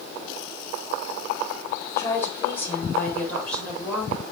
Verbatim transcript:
Try to please him by the adoption of one